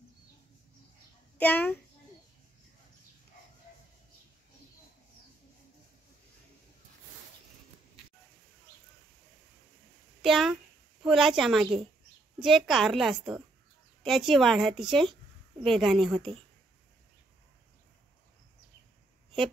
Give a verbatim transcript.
त्यहाँ त्या फुलाच्या मागे जे कारलं असतं त्याची वाढ अतिशय वेगाने होते। हे